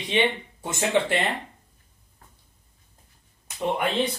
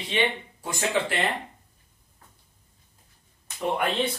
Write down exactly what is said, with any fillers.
देखिए क्वेश्चन करते हैं। तो आइए